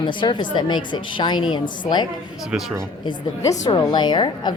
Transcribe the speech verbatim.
On the surface that makes it shiny and slick, it's visceral. is the visceral layer of